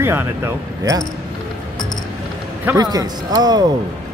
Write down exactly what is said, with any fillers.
on it though. Yeah. Come Briefcase. on. Oh.